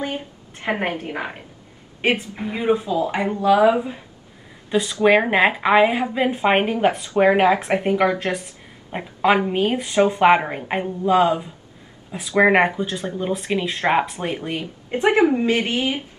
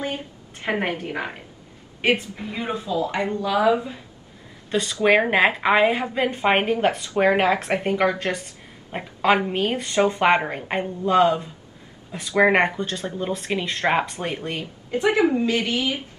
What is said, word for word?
ten ninety-nine. It's beautiful. I love the square neck. I have been finding that square necks, I think, are just like on me so flattering. I love a square neck with just like little skinny straps lately. It's like a midi